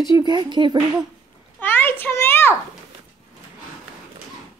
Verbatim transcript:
What did you get, Gabriel? Hi, come out!